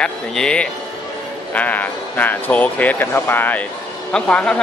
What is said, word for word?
อย่างนี้อ่าน่าโชว์เคสกันเข้าไปข้างขวาครับ